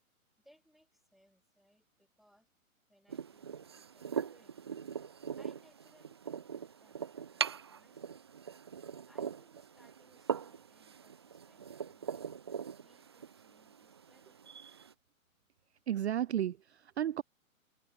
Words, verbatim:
That makes sense, right? Because when I use digital twins, I naturally think everything is messy. I think starting slow and consistently will make the change very fast. Exactly. And